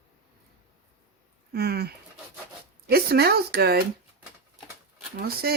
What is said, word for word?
Mm. It smells good. We'll see.